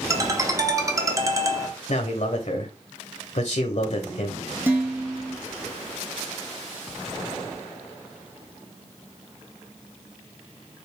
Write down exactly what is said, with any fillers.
Now he loveth her, but she loatheth him.